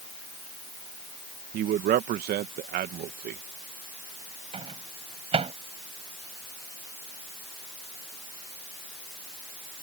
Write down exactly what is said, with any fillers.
He would represent the Admiralty.